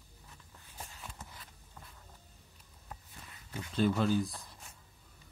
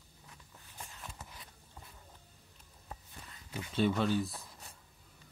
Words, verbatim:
The flavor is